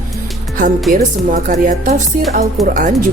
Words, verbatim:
Hampir semua karya tafsir Al-Quran juga